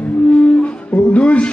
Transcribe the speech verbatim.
O dos